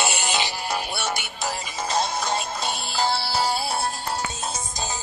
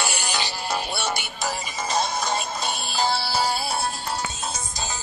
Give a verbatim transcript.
We'll be burning up like neon lights.